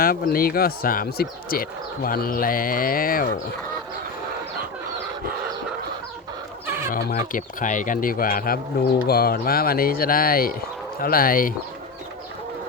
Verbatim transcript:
วันนี้ก็สามสิบเจ็ดวันแล้วเรามาเก็บไข่กันดีกว่าครับดูก่อนว่าวันนี้จะได้เท่าไหร่